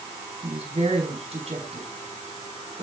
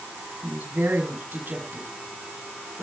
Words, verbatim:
He was very much dejected.